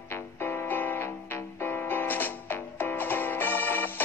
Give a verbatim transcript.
(no speech)